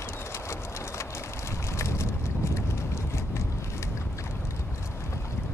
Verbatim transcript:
(no speech)